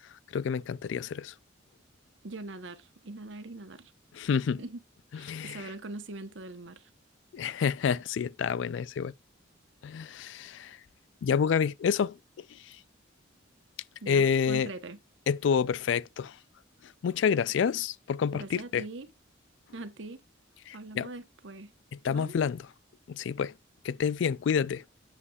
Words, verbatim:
Creo que me encantaría hacer eso. Yo nadar, y nadar, y nadar. Y saber el conocimiento del mar. Sí, estaba buena esa igual. Ya, pues, Gaby, eso. Eh, estuvo perfecto. Muchas gracias por compartirte. Gracias a ti. A ti. Hablamos ya. Después. Estamos hablando. Sí, pues. Que estés bien, cuídate.